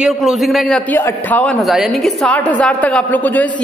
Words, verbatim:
और closing rank जाती है अट्ठावन हजार, यानी कि साठ हजार तक आप लोग को जो है